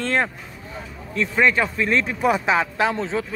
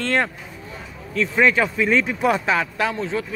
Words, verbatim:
Em frente ao Felipe Importado. Tamo junto.